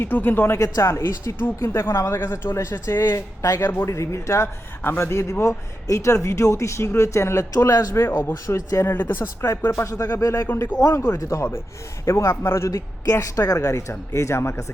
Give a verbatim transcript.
Two কিন্তু অনেকে চান, এইচ টি টু কিন্তু এখন আমাদের কাছে চলে এসেছে। টাইগার বডি রিভিলটা আমরা দিয়ে দিব। এইটার ভিডিও অতি শীঘ্রই চ্যানেলে চলে আসবে। অবশ্যই চ্যানেলটিতে সাবস্ক্রাইব করে পাশে থাকা বেল আইকনটিকে অন করে দিতে হবে। এবং আপনারা যদি ক্যাশ টাকার গাড়ি চান, এই যে আমার কাছে